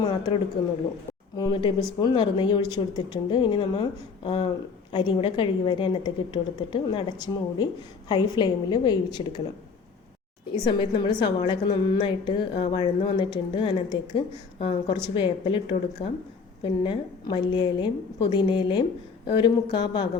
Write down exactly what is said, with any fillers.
മാത്രം എടുക്കുന്നുള്ളൂ. മൂന്ന് ടേബിൾ സ്പൂൺ നറുനെയ്യ് ഒഴിച്ചു കൊടുത്തിട്ടുണ്ട്. ഇനി നമ്മൾ അരിയും കൂടെ കഴുകി വരെ എണ്ണത്തേക്ക് ഇട്ട് കൊടുത്തിട്ട് ഒന്ന് അടച്ച് മൂടി ഹൈ ഫ്ലെയിമിൽ വേവിച്ചെടുക്കണം. ഈ സമയത്ത് നമ്മൾ സവാളയൊക്കെ നന്നായിട്ട് വഴന്ന് വന്നിട്ടുണ്ട്. അതിനകത്തേക്ക് കുറച്ച് വേപ്പില ഇട്ട് കൊടുക്കാം. പിന്നെ മല്ലിയിലയും പുതിനയിലയും ഒരു മുക്കാൽ ഭാഗം